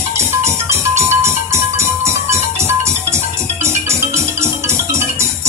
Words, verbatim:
(no speech)